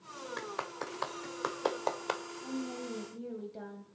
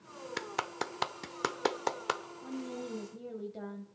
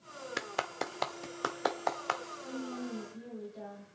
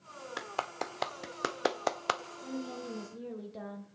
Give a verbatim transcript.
I'm nearly done.